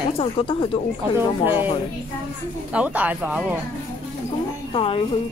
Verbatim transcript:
我就覺得佢都 OK 咯，望落去。但好大把喎。咁但係佢。